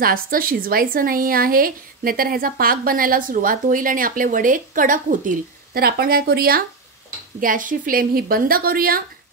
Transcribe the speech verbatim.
जास्त शिजवायचं नाही आहे, नाहीतर ह्याचा पाक बनायला सुरुवात होईल आणि आपले वडे कडक होतील. तर आपण काय करूया, गॅसची फ्लेम ही बंद करूया